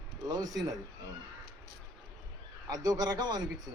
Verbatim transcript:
Love scene అది అది ఒక రకం అనిపించింది.